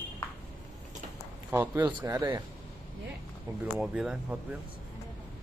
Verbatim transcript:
Hot Wheels nggak ada ya? Yeah. Mobil-mobilan Hot Wheels.